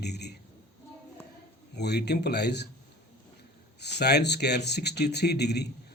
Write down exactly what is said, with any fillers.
degree. So it implies sine square sixty-three degree